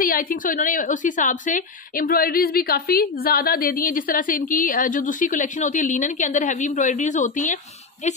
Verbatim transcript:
I think so इन्होंने उस हिसाब से एम्ब्रॉयडरीज भी काफी ज्यादा दे दी हैं, जिस तरह से इनकी जो दूसरी कलेक्शन होती है लिनन के अंदर हैवी एम्ब्रॉयडरीज होती हैं, इस